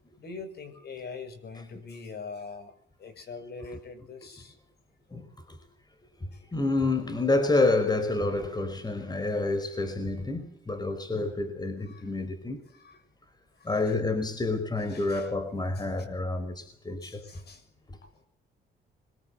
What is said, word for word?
Do you think A I is going to be uh, accelerated this? Mm, that's a that's a loaded question. A I is fascinating, but also a bit intimidating. I am still trying to wrap up my head around its potential.